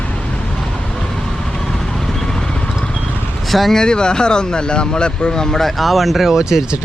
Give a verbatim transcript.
സംഗതി വേറെ ഒന്നല്ല, നമ്മളെപ്പോഴും നമ്മുടെ ആ വണ്ടറെ ഓച്ചിരിച്ചിട്ട്